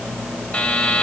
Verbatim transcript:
(no speech)